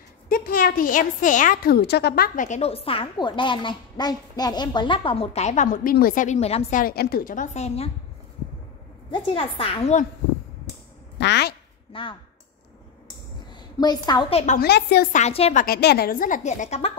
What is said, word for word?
Tiếp theo thì em sẽ thử cho các bác về cái độ sáng của đèn này. Đây, đèn em có lắp vào một cái và một pin mười xăng, pin mười lăm xăng đây. Em thử cho bác xem nhá. Rất chi là sáng luôn. Đấy, nào. mười sáu cái bóng led siêu sáng cho em. Và cái đèn này nó rất là tiện đấy các bác.